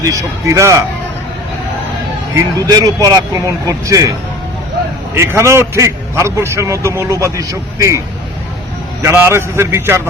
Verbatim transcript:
যে শক্তিরা হিন্দুদের উপর আক্রমণ করছে, এখানেও ঠিক ভারতবর্ষের মধ্যে মৌলবাদী শক্তি যারা আর এস এস এর বিচার